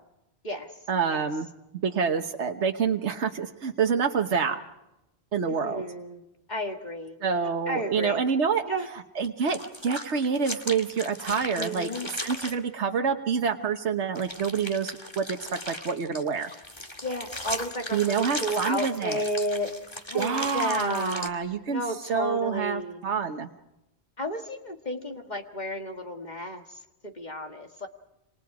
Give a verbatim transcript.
Yes, um, yes. because uh, they can. There's enough of that in the world. Mhm. I agree. I So, you know, agree. and you know what? Yeah. Uh, Get get creative with your attire. Like, Mhm. since you're gonna be covered up, be that person that like nobody knows what to expect, like what you're gonna wear. Yes, always like a You know, really have cool fun with it. outfit. Yeah. Yeah, you can No, so have totally. fun. I was even thinking of like wearing a little mask, to be honest. Like